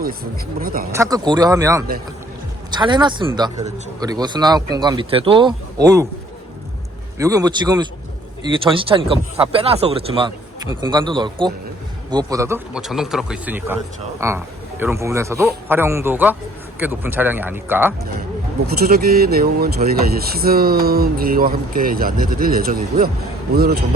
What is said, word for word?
있으면 충분하다. 차급 고려하면 네. 잘 해놨습니다. 그렇죠. 그리고 수납 공간 밑에도 어유 여기 뭐 지금 이게 전시차니까 다 빼놔서 그렇지만 공간도 넓고 음. 무엇보다도 뭐 전동 트렁크 있으니까 그렇죠. 어, 이런 부분에서도 활용도가 꽤 높은 차량이 아닐까. 네. 뭐 구체적인 내용은 저희가 이제 시승기와 함께 이제 안내드릴 예정이고요. 오늘은 전